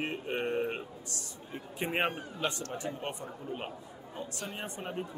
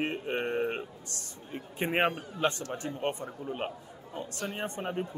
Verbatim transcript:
kɛnɛya la sabati mɔgɔw farikolo la saniya fana bɛ